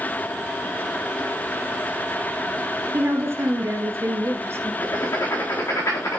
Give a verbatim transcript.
You know, this time we got it for you.